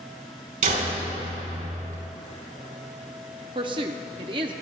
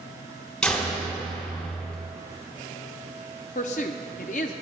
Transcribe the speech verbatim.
Forsooth, it is